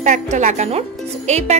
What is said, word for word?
প্যাকটা লাগানোর। এই প্যাক